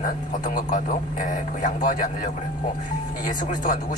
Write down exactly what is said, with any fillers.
난 어떤 것과도 예, 그 양보하지 않으려고 그랬고 이 예수 그리스도가 누구시